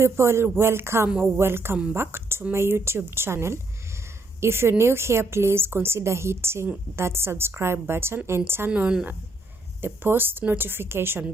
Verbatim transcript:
People, welcome or welcome back to my YouTube channel. If you're new here, please consider hitting that subscribe button and turn on the post notification